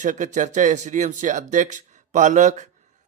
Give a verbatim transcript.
चर्चा एसडीएमचे अध्यक्ष, पालक